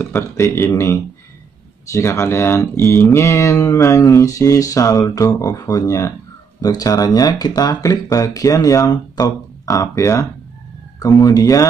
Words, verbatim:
seperti ini. Jika kalian ingin mengisi saldo OVO-nya, untuk caranya kita klik bagian yang top up ya. Kemudian